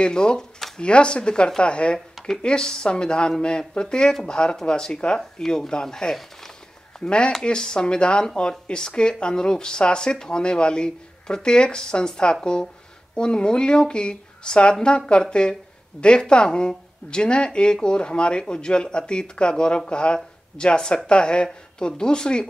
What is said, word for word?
ये लोग यह सिद्ध करता है कि इस संविधान में प्रत्येक भारतवासी का योगदान है। मैं इस संविधान और इसके अनुरूप शासित होने वाली प्रत्येक संस्था को उन मूल्यों की साधना करते देखता हूँ जिन्हें एक ओर हमारे उज्जवल अतीत का गौरव कहा जा सकता है, तो दूसरी